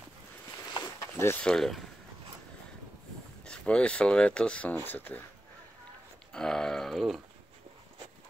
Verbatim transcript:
Désolé. Spojí slové to slunce. A, uh.